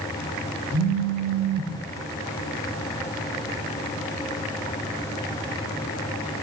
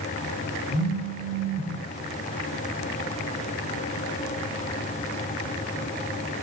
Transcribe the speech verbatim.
(no speech)